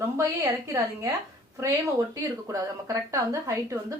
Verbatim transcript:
ரொம்பவே இறக்கிடாதீங்க, ஃப்ரேமை ஒட்டி இருக்கக்கூடாது. நம்ம கரெக்டாக வந்து ஹைட்டு வந்து